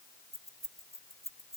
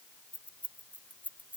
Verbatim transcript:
(no speech)